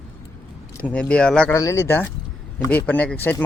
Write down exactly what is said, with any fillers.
મેં બે લાકડા લઈ લીધા, બે પર એક એક સાઈડ